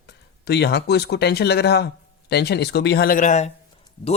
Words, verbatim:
तो यहाँ को इसको टेंशन लग रहा, टेंशन इसको भी यहाँ लग रहा है। दो